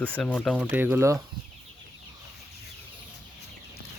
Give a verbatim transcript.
মোটামুটি এগুলো